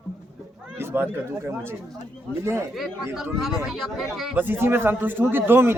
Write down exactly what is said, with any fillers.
इस बात का दुख है मुझे। मिले एक दो मिले, बस इसी में संतुष्ट हूँ कि दो मिले।